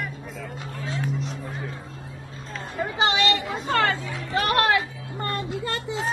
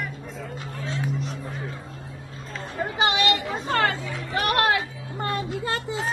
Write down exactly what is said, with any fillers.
Here we go, Ed. Work hard. Go hard. Come on, you got this.